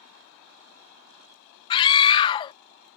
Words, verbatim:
(no speech)